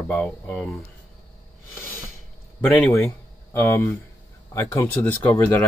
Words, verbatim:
about. Um, but anyway, um, I come to discover that